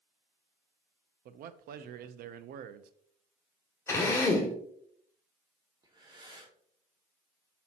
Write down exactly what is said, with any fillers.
But what pleasure is there in words?